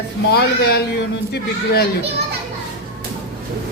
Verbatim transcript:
Small value నుంచి big value.